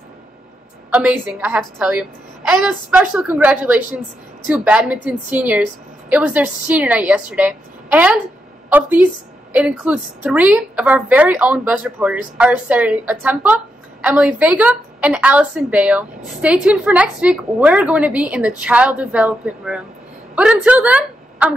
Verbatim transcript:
amazing, I have to tell you. And a special congratulations to badminton seniors. It was their senior night yesterday. And of these, it includes three of our very own Buzz reporters, Araceli Atempa, Emily Vega, and Allison Bayo. Stay tuned for next week. We're going to be in the child development room. But until then,